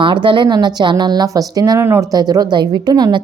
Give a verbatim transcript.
ಮಾಡ್ದಲೇ ನನ್ನ ಚಾನಲ್ನ ಫಸ್ಟಿಂದನೂ ನೋಡ್ತಾ ಇದ್ರು ದಯವಿಟ್ಟು ನನ್ನ